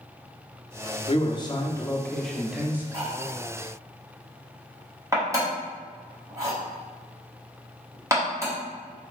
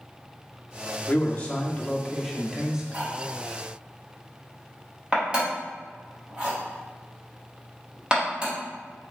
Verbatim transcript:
We were assigned to location ten seconds.